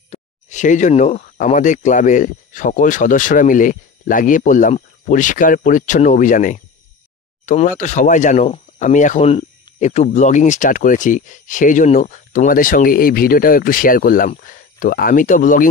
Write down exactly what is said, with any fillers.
সেই জন্য আমাদের ক্লাবের সকল সদস্যরা মিলে লাগিয়ে পড়লাম পরিষ্কার পরিচ্ছন্ন অভিযানে। তোমরা তো সবাই জানো আমি এখন একটু ব্লগিং স্টার্ট করেছি, সেই জন্য তোমাদের সঙ্গে এই ভিডিওটাও একটু শেয়ার করলাম। তো আমি তো ব্লগিং